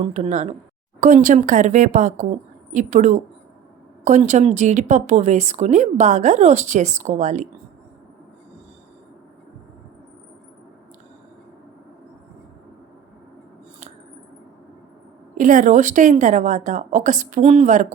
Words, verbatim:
ఉంటున్నాను. కొంచెం కరివేపాకు, ఇప్పుడు కొంచెం జీడిపప్పు వేసుకుని బాగా రోస్ట్ చేసుకోవాలి. ఇలా రోస్ట్ అయిన తర్వాత ఒక స్పూన్ వరకు